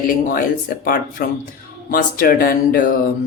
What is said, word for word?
oils apart from mustard and um,